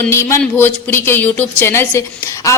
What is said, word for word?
नीमन भोजपुरी के YouTube channel से आप